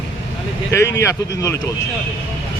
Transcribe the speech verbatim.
এই নিয়ে এতদিন ধরে চলছে।